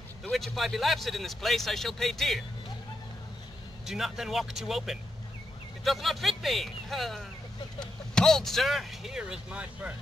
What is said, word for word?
the which if I be lapsed in this place, I shall pay dear. Do not then walk too open. It doth not fit me. Uh, hold, sir, here is my purse.